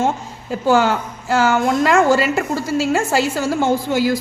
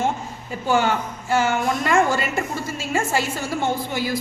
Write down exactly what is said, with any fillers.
இப்போ ஒன்றா ஒரு என்ட்ரு கொடுத்துருந்தீங்கன்னா சைஸை வந்து மவுஸ் யூஸ்